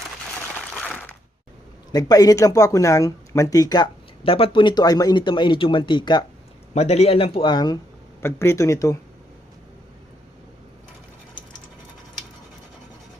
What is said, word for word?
Nagpainit lang po ako ng mantika. Dapat po nito ay mainit na mainit yung mantika. Madalian lang po ang pagprito nito.